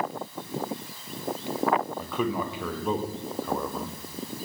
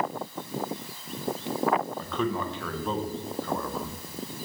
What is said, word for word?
I could not carry the boat, however,